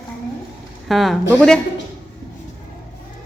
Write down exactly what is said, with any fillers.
हां बघू द्या.